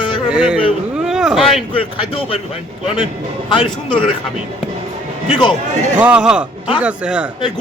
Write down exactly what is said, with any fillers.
fine করে খাইতেও পারবি ফাইন মানে ফাইন সুন্দর করে খাবি কি কও হ্যাঁ হ্যাঁ ঠিক আছে হ্যাঁ